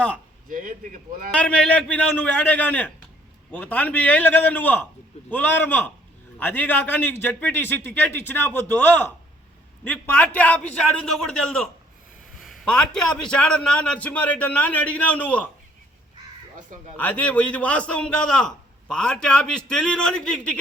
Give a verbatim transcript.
పులారం వేయలేకపోయినావు నువ్వు ఏడేగానే ఒక తాను వేయలే కదా నువ్వు పులారము. అదీగాక నీకు జెడ్పీటీసీ టికెట్ ఇచ్చినా పొద్దు నీకు పార్టీ ఆఫీస్ ఆడుందో కూడా తెలియదు. పార్టీ ఆఫీస్ ఆడన్నా నరసింహారెడ్డి అన్నా అని అడిగినావు నువ్వు. అది ఇది వాస్తవం కాదా? పార్టీ ఆఫీస్ తెలియనోనికి నీకు టికెట్